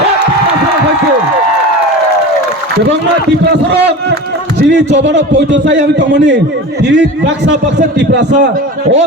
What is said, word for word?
এবং টিপ্রাসরক সিনি জবানত পইতো চাই আমি তমনি তিনি বাক্সা বাক্সা টিপ্রাসা ও